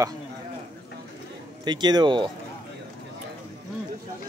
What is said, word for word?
Take care though.